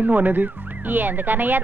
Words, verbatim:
నువ్వు అనేది ఎందుకనయ్యా